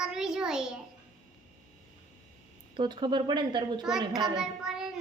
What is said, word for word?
કરવી જોઈએ તો જ ખબર પડે ને તરબૂચ કોને ભાવે.